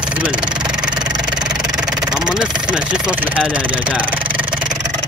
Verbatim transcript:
الزبل عمرني سمعت شي صوت بحال هذا كاع.